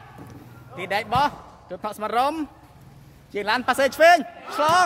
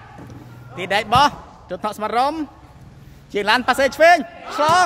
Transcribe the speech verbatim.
thì đấy bó chụp thọ smart rom chỉ lan passe phên